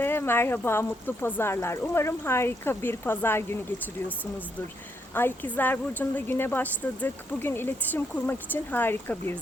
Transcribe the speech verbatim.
Merhaba, mutlu pazarlar. Umarım harika bir pazar günü geçiriyorsunuzdur. Ay İkizler Burcu'nda güne başladık. Bugün iletişim kurmak için harika bir